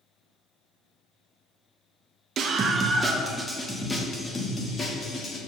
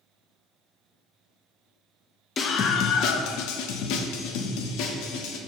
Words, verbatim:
(no speech)